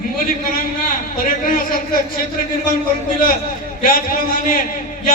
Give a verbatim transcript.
हिंगोलीकरांना पर्यटनासारखं क्षेत्र निर्माण करून दिलं. त्याचप्रमाणे